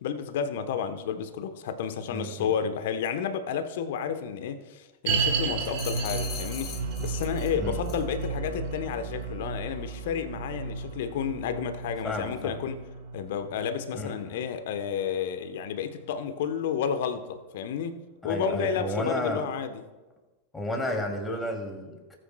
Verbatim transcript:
بلبس جزمة طبعا، مش بلبس كروكس حتى مثلا عشان امم. الصور يبقى حلو. يعني انا ببقى لابسه وعارف ان ايه، ان شكله مش افضل حاجة، فاهمني؟ بس انا ايه امم. بفضل بقية الحاجات التانية على شكله، اللي هو انا انا مش فارق معايا ان شكلي يكون اجمد حاجة. مثلا فاهمك ممكن فاهم. اكون ببقى لابس مثلا امم. ايه آه يعني بقية الطقم كله ولا غلطة، فاهمني؟ ايوه وبقوم جاي ايوه. هو لابسه برضه اللي هو انا عادي. هو انا يعني لولا